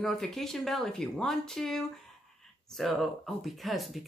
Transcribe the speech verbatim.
notification bell if you want to. So, oh, because, because